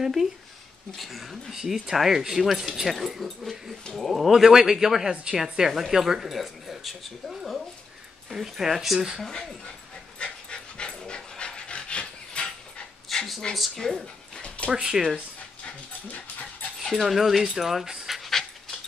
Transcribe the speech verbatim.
Abby? Okay. She's tired. She wants to check. Oh, there, wait, wait. Gilbert has a chance there. Let Gilbert. Gilbert hasn't had a chance. Hello. There's Patches. Hi. She's a little scared. Of course she is. She don't know these dogs.